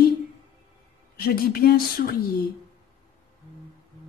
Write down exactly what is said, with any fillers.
Je dis bien souriez.